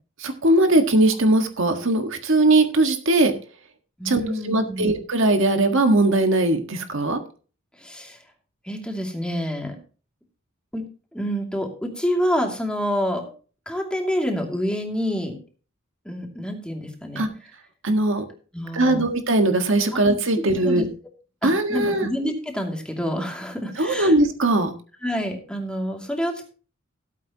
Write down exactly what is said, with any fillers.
そこまで気にしてますか？その普通に閉じて、うちゃんと閉まっていーん。るくらいであれば問題ないですか？えっとですね、ううんと、うちはそのカーテンレールの上に、うん、何て言うんですかあ、ね。あの、ガードあみたいのが最初あ、あ、からついそうですそうです。てるああ、なんかあ。自分でつけたんですけど。そうなんですか。はい、あの、それをつ